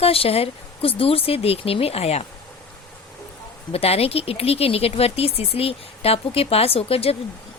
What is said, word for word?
का शहर कुछ दूर से देखने में आया। बता रहे हैं कि इटली के निकटवर्ती सिसिली टापू के पास होकर जब